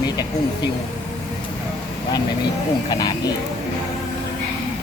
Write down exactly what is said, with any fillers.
มีแต่กุ้งซิวบ้านไม่มีกุ้งขนาดนี้